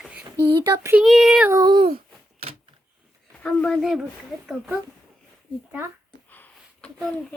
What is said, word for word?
미더핑이에요. 한번 해볼까요? 고고? 이따.